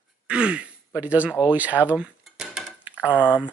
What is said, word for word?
but he doesn't always have them. Um,